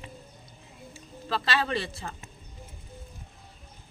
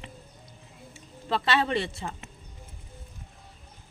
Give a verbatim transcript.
पका है बड़ी अच्छा।